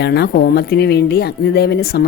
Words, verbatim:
ഹോമത്തിന് വേണ്ടി അഗ്നിദേവന് സമർപ്പിച്ചു.